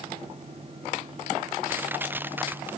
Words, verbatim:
(no speech)